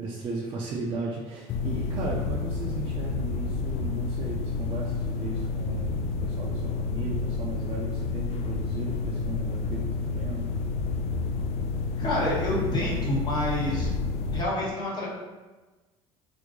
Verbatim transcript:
destreza e facilidade. E, cara, como é que vocês enxergam isso? Não sei, você conversa sobre isso com o pessoal da sua família, o pessoal mais velho que você tem que produzir, o pessoal da cripto também? Cara, eu tento, mas realmente não através